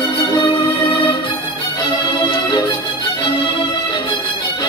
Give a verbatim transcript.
(no speech)